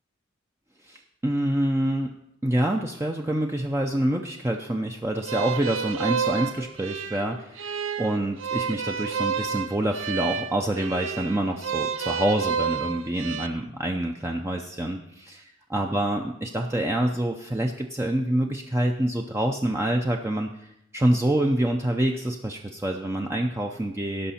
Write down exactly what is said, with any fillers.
Hm, ja, das wäre sogar möglicherweise 'ne Möglichkeit für mich, weil das ja auch wieder so 'n Eins-zu-eins-Gespräch wäre und ich mich dadurch so 'n bisschen wohler fühle, auch außerdem, weil ich dann immer noch so zu Hause bin irgendwie in meinem eigenen kleinen Häuschen. Aber ich dachte eher so, vielleicht gibt's ja irgendwie Möglichkeiten so draußen im Alltag, wenn man schon so irgendwie unterwegs ist, beispielsweise wenn man einkaufen geht